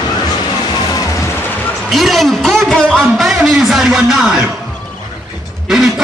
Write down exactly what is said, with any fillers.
ile nguvu ambayo nilizaliwa nayo ili